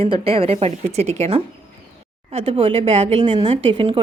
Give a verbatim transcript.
തൊട്ടേ അവരെ പഠിപ്പിച്ചിരിക്കണം. അതുപോലെ ബാഗിൽ നിന്ന് ടിഫിൻ